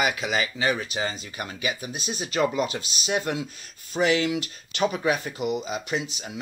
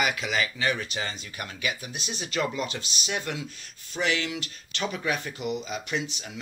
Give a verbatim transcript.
collect, no returns, you come and get them. This is a job lot of seven framed topographical uh, prints and